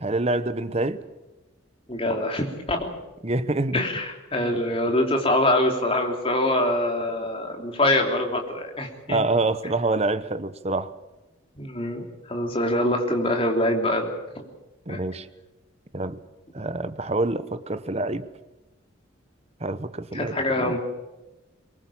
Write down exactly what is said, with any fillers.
هل اللاعب ده بنتاي؟ جدع. جامد. الرياضات صعبة أوي الصراحة، بس هو مفير بقاله فترة اه يعني. اه الصراحة هو لعيب حلو بصراحة. أمم، خلاص إن شاء الله أختم بآخر لعيب بقى. ماشي. يلا. أه بحاول أفكر في لعيب. بحاول أفكر في هات لعيب حاجة حاليا.